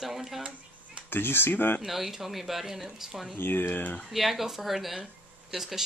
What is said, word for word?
that one time. Did you see that? No, you told me about it and it was funny. Yeah. Yeah, I go for her then. Just because